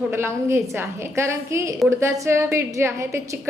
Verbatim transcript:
थोडं लावून घ्यायचं आहे, कारण की उडदाचं पीठ जे आहे ते चिकट